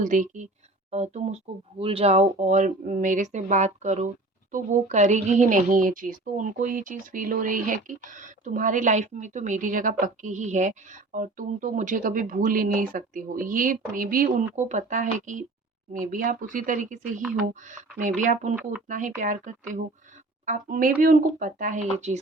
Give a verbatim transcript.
दे कि अ, तुम उसको भूल जाओ और मेरे से बात करो, तो वो करेगी ही नहीं ये चीज़। तो उनको ये चीज़ फ़ील हो रही है कि तुम्हारी लाइफ में तो मेरी जगह पक्की ही है और तुम तो मुझे कभी भूल ही नहीं सकती हो। ये मे बी उनको पता है कि मे बी आप उसी तरीके से ही हो, मे बी आप उनको उतना ही प्यार करते हो, आप मे बी उनको पता है ये चीज़